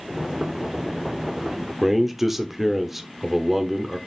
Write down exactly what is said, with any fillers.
Range disappearance of a London